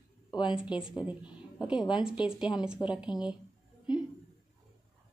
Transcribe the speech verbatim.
Ones place पे देखिए, okay ones place पे हम इसको रखेंगे।